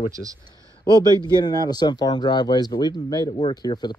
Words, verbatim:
which is a little big to get in and out of some farm driveways, but we've made it work here for the